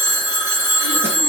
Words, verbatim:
(no speech)